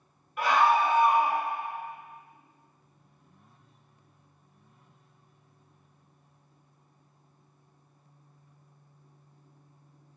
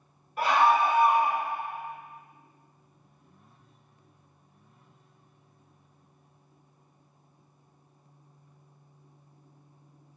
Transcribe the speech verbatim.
(no speech)